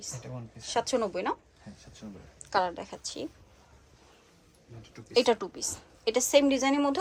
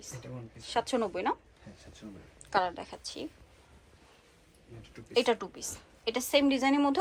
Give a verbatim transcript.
সাতশো নব্বই না? কালার দেখাচ্ছি, এটা টু পিস, এটা সেম ডিজাইনের মধ্যে